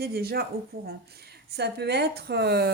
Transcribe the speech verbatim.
déjà au courant. Ça peut être... Euh,